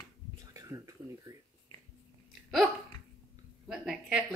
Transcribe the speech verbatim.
It's like one hundred twenty degrees. Oh! Letting that cat